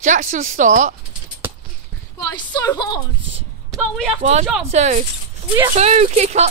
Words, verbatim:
Jack should start. Right, it's so hard. But we have One, to jump. One, two. We have two kick up.